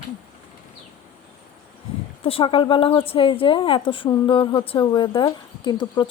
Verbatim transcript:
তো সকালবেলা হচ্ছে এই যে এত সুন্দর হচ্ছে ওয়েদার, কিন্তু প্রচুর